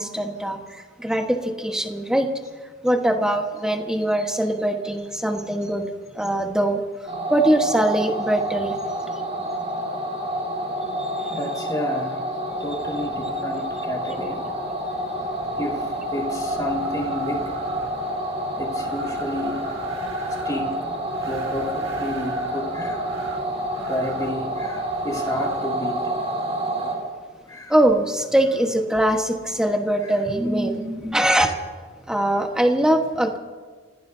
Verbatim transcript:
instant uh, gratification, right? What about when you are celebrating something good, uh, though? What your celebratory food? That's a totally different category. If it's something big, it's usually steak. A perfectly cooked ribeye is hard to beat. Oh, steak is a classic celebratory meal. Uh, I love a